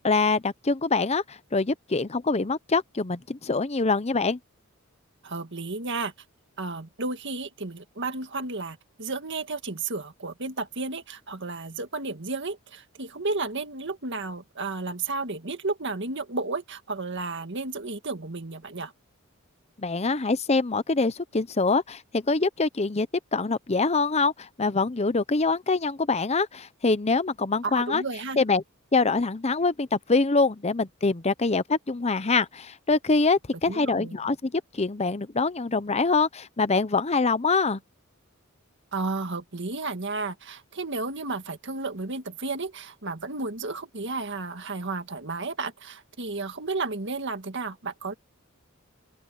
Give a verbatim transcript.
là đặc trưng của bạn á, rồi giúp chuyện không có bị mất chất dù mình chỉnh sửa nhiều lần nha bạn. Hợp lý nha. Ờ, đôi khi ấy, thì mình lại băn khoăn là giữa nghe theo chỉnh sửa của biên tập viên ấy hoặc là giữ quan điểm riêng ấy thì không biết là nên lúc nào ờ, làm sao để biết lúc nào nên nhượng bộ ấy hoặc là nên giữ ý tưởng của mình nhỉ bạn nhỉ? Bạn á, hãy xem mỗi cái đề xuất chỉnh sửa thì có giúp cho chuyện dễ tiếp cận độc giả hơn không, mà vẫn giữ được cái dấu ấn cá nhân của bạn á. Thì nếu mà còn băn À khoăn đúng á, rồi ha. thì bạn trao đổi thẳng thắn với biên tập viên luôn để mình tìm ra cái giải pháp dung hòa ha. Đôi khi á, thì cái Đúng thay đổi rồi. nhỏ sẽ giúp chuyện bạn được đón nhận rộng rãi hơn mà bạn vẫn hài lòng á. Ờ, hợp lý à nha. Thế nếu như mà phải thương lượng với biên tập viên ấy mà vẫn muốn giữ không khí hài hòa, hài hòa thoải mái ấy bạn thì ờ, không biết là mình nên làm thế nào? Bạn có